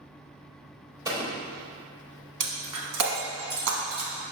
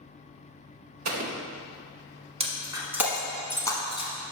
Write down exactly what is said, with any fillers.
(no speech)